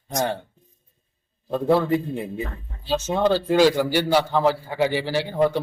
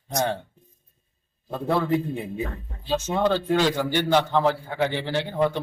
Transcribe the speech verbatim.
হ্যাঁ তবে দেখি আমার সময় ওরা চলে গেছিলাম যে না থামা থাকা যাবে না, কিন্তু হয়তো